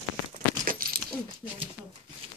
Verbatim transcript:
Mm, there you go.